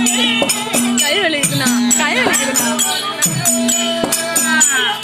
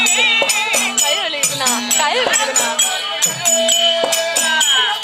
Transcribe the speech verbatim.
கை வலிக்குதுண்ணா கை வலிக்குதுண்ணா